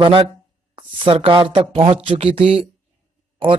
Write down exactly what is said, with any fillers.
बनक सरकार तक पहुंच चुकी थी और